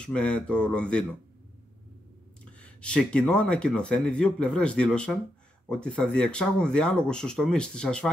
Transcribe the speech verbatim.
με το Λονδίνο. Σε κοινό ανακοινωθέν, οι δύο πλευρές δήλωσαν ότι θα διεξάγουν διάλογο στους τομείς της ασφάλειας